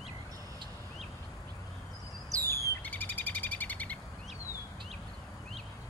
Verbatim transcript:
(no speech)